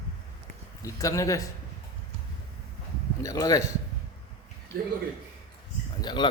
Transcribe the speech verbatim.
Ikan nih guys, anjak lah guys, anjak lah.